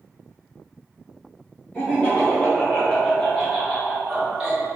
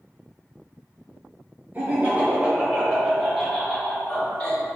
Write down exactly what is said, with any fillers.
(no speech)